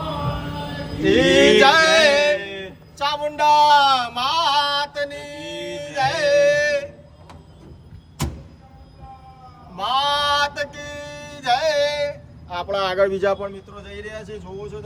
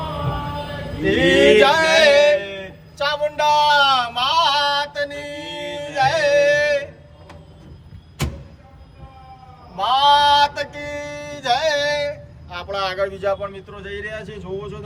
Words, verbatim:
જય ચામુંડા માતની જય માત કી જય. આપણા આગળ બીજા પણ મિત્રો જઈ રહ્યા છે, જોવો છો.